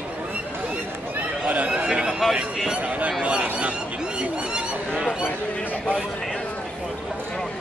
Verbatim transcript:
I don't know. Cinema post here. I don't write enough. You, you,